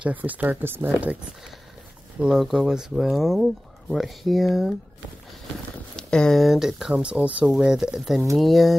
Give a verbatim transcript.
Jeffree Star Cosmetics logo as well, right here. And it comes also with the Nia